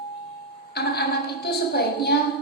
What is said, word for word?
anak-anak itu sebaiknya